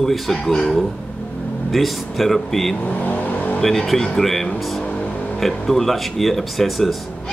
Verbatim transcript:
Two weeks ago, this terrapin, twenty-three grams, had two large ear abscesses.